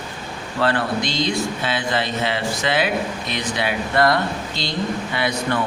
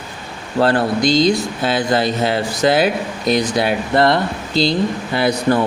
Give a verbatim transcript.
One of these, as I have said, is that the king has no